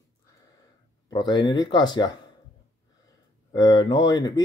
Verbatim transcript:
proteiinirikas ja noin